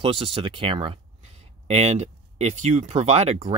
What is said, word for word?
closest to the camera. And if you provide a